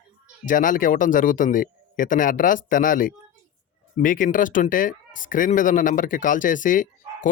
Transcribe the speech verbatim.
జనాలకి ఇవ్వటం జరుగుతుంది. ఇతని అడ్రస్ తెనాలి. మీకు ఇంట్రెస్ట్ ఉంటే స్క్రీన్ మీద ఉన్న నెంబర్కి కాల్ చేసి